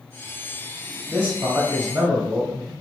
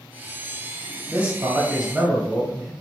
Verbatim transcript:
This part is memorable